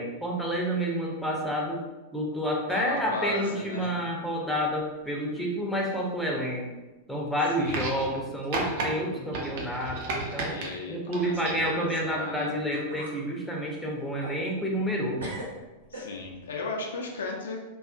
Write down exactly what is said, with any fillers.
Fortaleza mesmo ano passado lutou até a Massa, penúltima rodada pelo título, mas faltou elenco. São vários jogos, são outros campeonatos. Então, um clube para ganhar o campeonato brasileiro tem que justamente ter um bom elenco e numeroso. Sim, eu acho que vai ficar entre